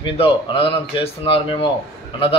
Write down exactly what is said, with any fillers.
దీంతో అన్నదానం చేస్తున్నారు. మేము అన్నదానం